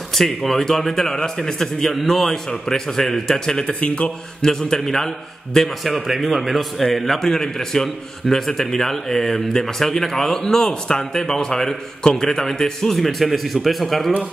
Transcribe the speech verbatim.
Sí, como habitualmente, la verdad es que en este sentido no hay sorpresas. El T H L T cinco no es un terminal demasiado premium, al menos eh, la primera impresión no es de terminal eh, demasiado bien acabado. No obstante, vamos a ver concretamente sus dimensiones y su peso, Carlos.